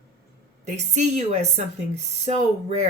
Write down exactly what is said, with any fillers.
They see you as something so rare.